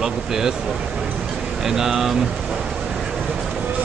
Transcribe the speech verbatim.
vlog players and um